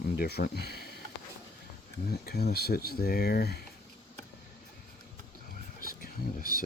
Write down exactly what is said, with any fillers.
something different. And that kind of sits there. It's kind of sits